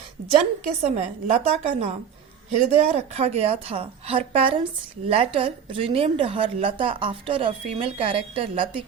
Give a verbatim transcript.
जन्म के समय लता का नाम हृदया रखा गया था. Her parents later renamed her Lata after a female character Latika.